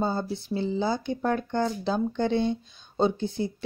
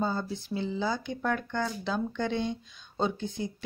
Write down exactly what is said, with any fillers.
बिस्मिल्लाह के पढ़कर दम करें और किसी